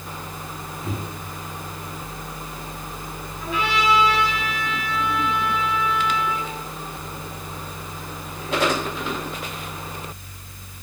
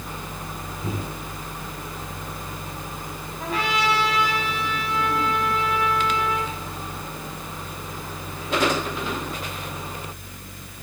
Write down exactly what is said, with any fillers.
(no speech)